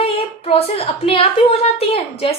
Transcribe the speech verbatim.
ये प्रोसेस अपने आप ही हो जाती है। जैसे